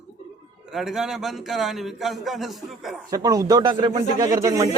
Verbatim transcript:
रडगाणं बंद करा आणि विकास गाणं सुरू करा. पण उद्धव ठाकरे पण टीका करतात.